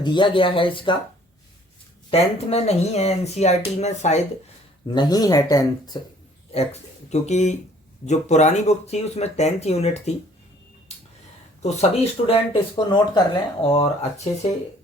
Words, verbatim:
दिया गया है इसका, टेंथ में नहीं है, एनसीईआरटी में शायद नहीं है टेंथ, क्योंकि जो पुरानी बुक थी उसमें टेंथ यूनिट थी। तो सभी स्टूडेंट इसको नोट कर लें और अच्छे से